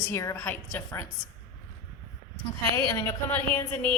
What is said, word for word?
here of height difference. Okay, and then you'll come on hands and knees.